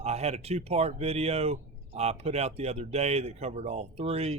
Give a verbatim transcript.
I had a two-part video I put out the other day that covered all three.